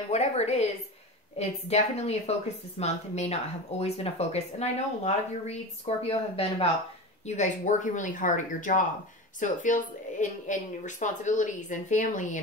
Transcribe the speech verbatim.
Whatever it is, it's definitely a focus this month. It may not have always been a focus. And I know a lot of your reads, Scorpio, have been about you guys working really hard at your job. So it feels in, in responsibilities and family and